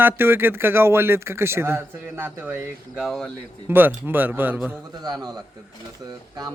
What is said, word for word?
नातेवाईक आहेत का गाववाले आहेत का कसे आहेत? सगळे नातेवाईक गाववाले आहेत. बर बर बर बर सोबतच आणावं लागतं. जसं काम